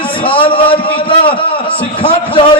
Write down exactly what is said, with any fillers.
ਸਾਲ ਬਾਅਦ ਕੀਤਾ ਸਿੱਖਾਂ ਚਾਲੀ